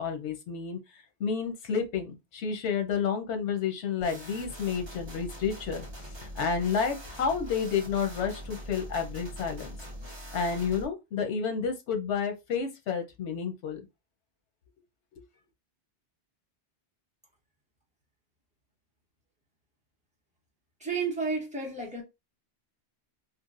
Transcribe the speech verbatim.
always mean mean sleeping. She shared the long conversation like these made memories richer and liked how they did not rush to fill every silence. And you know, the even this goodbye phase felt meaningful. Train ride felt like a